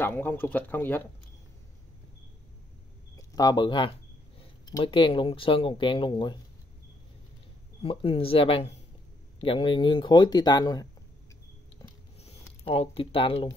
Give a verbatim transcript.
trọng, không sụp xịt, không gì hết. To bự ha. Mới keng luôn, sơn còn keng luôn rồi. Japan. Gặn nguyên khối titan luôn. Ô titan luôn.